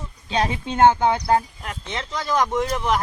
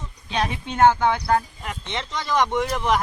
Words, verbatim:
ત્યાંથી પીને આવતા હોય તાન ઘેર તો જવા બોલ્યો